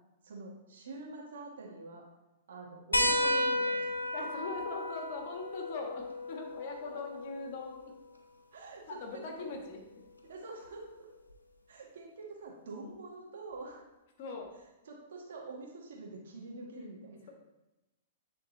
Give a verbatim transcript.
その週末あたりは、あの、親子丼みたいな。いや、そうそうそうそう、ほんとそう。親子丼、牛丼、ちょっと豚キムチ。え、そうそう。結局さ、丼物と、そう。ちょっとしたお味噌汁で切り抜けるみたいな。